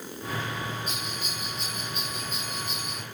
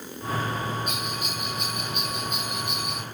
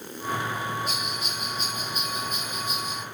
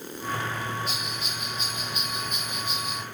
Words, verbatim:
(no speech)